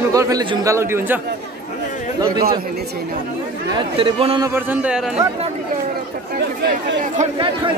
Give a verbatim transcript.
गर्लफ्रेन्डले झुम्का लगिदियो हुन्छ लगिदिन्छ तेरे बनाउनु पर्छ नि त यार अनि